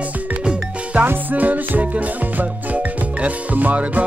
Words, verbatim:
dancing and shaking their butt at the Mardi Gras.